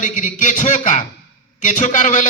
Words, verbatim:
केछोकार केछोकार वाले